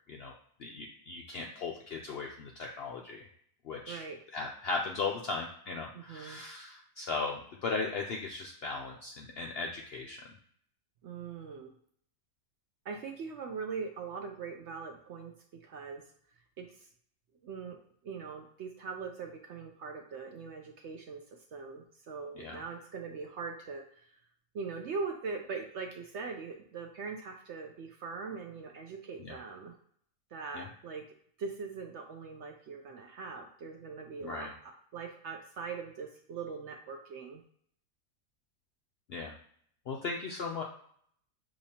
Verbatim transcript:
you know, that you you can't pull the kids away from the technology, which Right. hap happens all the time, you know? Mhm. So, but I I think it's just balance and and education. Mm. I think you have a really a lot of great valid points because it's mm, you know, these tablets are becoming part of the new education system. So Yeah. now it's going to be hard to, you know, deal with it. But like you said, you the parents have to be firm and, you know, educate Yeah. them that Yeah. like this isn't the only life you're going to have. There's going to be a lot Right. o- life outside of this little networking. Yeah. Well, thank you so much.